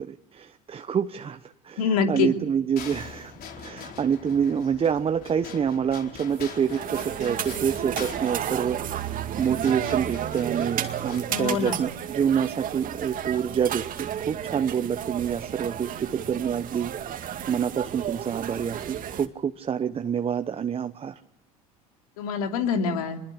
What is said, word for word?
बापरे! खूप छान नक्की. आणि तुम्ही जे जे आणि तुम्ही म्हणजे आम्हाला काहीच नाही. आम्हाला आमच्यामध्ये प्रेरित कसं ठेवायचं हेच येत असणार सर्व मोटिव्हेशन भेटतं आणि आमच्या हो ना. जगण्या जीवनासाठी एक ऊर्जा भेटते. खूप छान बोललात तुम्ही या सर्व गोष्टीबद्दल मी अगदी मनापासून तुमचा आभारी आहे. खूप खूप सारे धन्यवाद आणि आभार. तुम्हाला पण धन्यवाद.